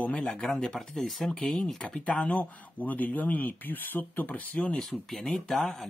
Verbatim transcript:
come la grande partita di Sam Cane, il capitano, uno degli uomini più sotto pressione sul pianeta